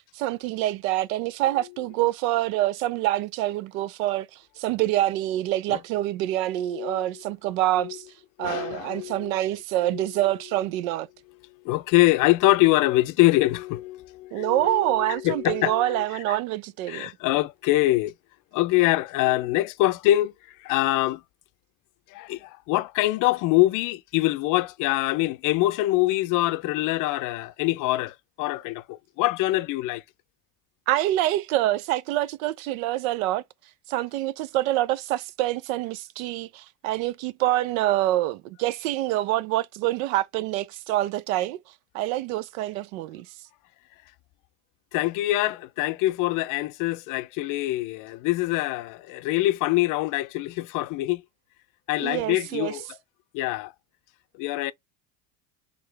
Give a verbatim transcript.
Something like that. And if I have to go for uh, some lunch, I would go for some biryani, like Lucknowi biryani or some kebabs, uh, and some nice uh, dessert from the north. Okay, I thought you are a vegetarian. No, I'm from Bengal. I'm a non-vegetarian. Okay, okay. Our uh, next question. Um, what kind of movie you will watch? Uh, I mean, emotion movies or thriller or uh, any horror, horror kind of movie. What genre do you like? I like uh, psychological thrillers a lot, something which has got a lot of suspense and mystery, and you keep on uh, guessing uh, what what's going to happen next all the time. I like those kind of movies. Thank you, yeah. Thank you for the answers. Actually, uh, this is a really funny round. Actually, for me, I liked it. Yes, You, yes. yeah, we are